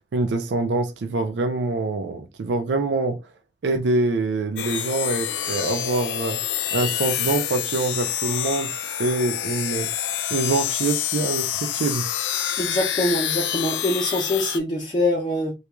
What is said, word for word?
une descendance qui va vraiment, qui va vraiment aider les gens et être- avoir euh, un sens d'empathie envers tout le monde et une, une gentillesse qui est indescriptible. Exactement, exactement. Et l'essentiel, c'est de faire, euh,